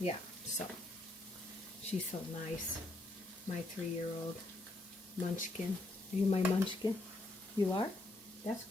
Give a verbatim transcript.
yeah, so she's so nice. My three-year-old Munchkin. Are you my Munchkin? You are? That's